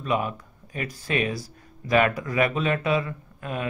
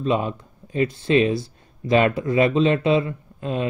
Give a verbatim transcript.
block, it says that regulator uh,